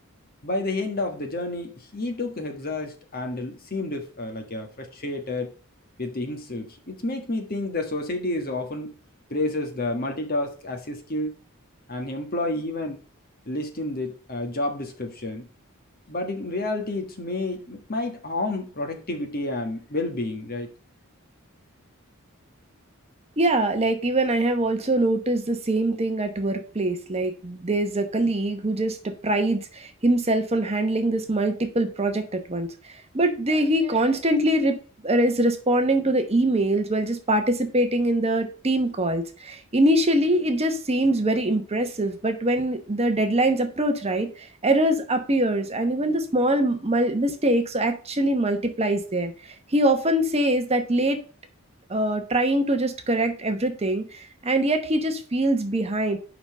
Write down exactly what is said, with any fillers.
By the end of the journey, he took exhaust and seemed uh, like uh, frustrated with himself. It makes me think the society is often praises the multitask as a skill, and employee even list in the uh, job description. But in reality, it's may it might harm productivity and well-being, right? Yeah, like even I have also noticed the same thing at workplace. Like there's a colleague who just prides himself on handling this multiple project at once, but they, he constantly rep- is responding to the emails while just participating in the team calls. Initially, it just seems very impressive, but when the deadlines approach, right, errors appears, and even the small mul- mistakes actually multiplies there. He often says that late uh, trying to just correct everything, and yet he just feels behind.